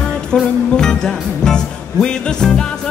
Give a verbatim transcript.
For a moon dance with the stars.